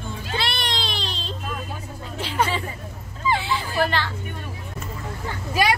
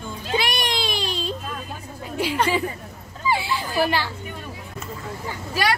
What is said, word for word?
three. Una. Jeff.